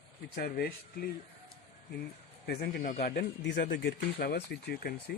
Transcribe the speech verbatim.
which are vastly in present in our garden. These are the gherkin flowers which you can see.